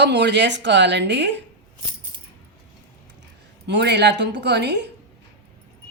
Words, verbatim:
మూడు చేసుకోవాలండి. మూడు ఇలా తుంపుకొని